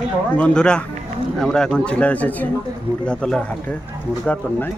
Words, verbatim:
বন্ধুরা আমরা এখন চলে এসেছি মুরগাতলার হাটে। মুরগাতল নাই,